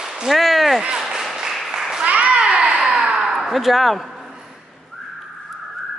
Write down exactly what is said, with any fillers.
Yeah. Wow. Good job.